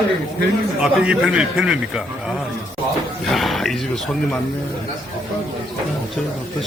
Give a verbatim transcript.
아, 이게 별명, 별명입니까? 아, 야, 이 집에 손님 많네. 저희가